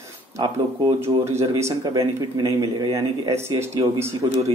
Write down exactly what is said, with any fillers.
आप लोग को जो रिजर्वेशन का बेनिफिट में नहीं मिलेगा, यानी कि S C S T OBC को जो